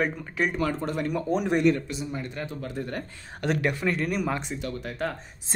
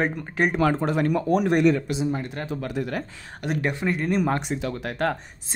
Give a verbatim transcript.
Tilt ಮಾಡ್ಕೊಂಡು ಅಥವಾ ನಿಮ್ಮ ಓನ್ ವೇಲಿ ರೆಪ್ರೆಸೆಂಟ್ ಮಾಡಿದರೆ ಅಥವಾ ಬರೆದಿದ್ರೆ ಅದಕ್ಕೆ ಡೆಫಿನೆಟ್ಲಿ ನಿಮಗೆ ಮಾರ್ಕ್ಸ್ ಸಿಗ್ತಾ ಗೊತ್ತಾಯ್ತಾ.